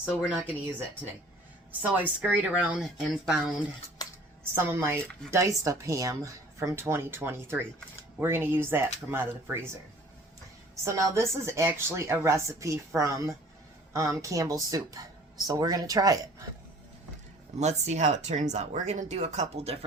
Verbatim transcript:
so we're not going to use that today. So I scurried around and found some of my diced up ham from twenty twenty-three. We're going to use that from out of the freezer. So now this is actually a recipe from um, Campbell's Soup. So we're going to try it. And let's see how it turns out. We're going to do a couple different